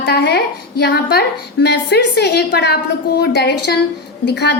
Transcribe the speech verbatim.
है। यहाँ पर मैं फिर से एक बार आप लोग को डायरेक्शन दिखा